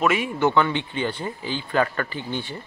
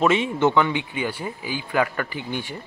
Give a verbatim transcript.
পরেই দোকান বিক্রি আছে এই ফ্ল্যাটটার ঠিক নিচে।